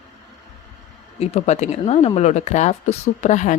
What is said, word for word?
இப்போ பார்த்திங்கன்னா நம்மளோட கிராஃப்ட் சூப்பராக ஹேண்ட்